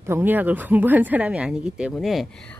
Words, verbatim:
병리학을 공부한 사람이 아니기 때문에